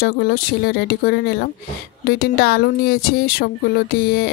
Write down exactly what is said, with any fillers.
মশলাগুলো ছিলে রেডি করে নিলাম। দুই তিনটা আলু নিয়েছি, সবগুলো দিয়ে